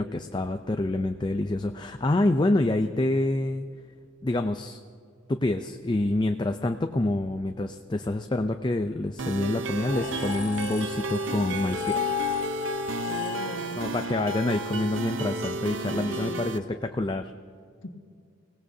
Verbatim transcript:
que estaba terriblemente delicioso. Ah, y bueno, y ahí te, digamos, tú pides y mientras tanto, como mientras te estás esperando a que les terminen la comida, les ponen un bolsito con maíz viejo. Como para que vayan ahí comiendo mientras tanto y charlando. Eso me pareció espectacular.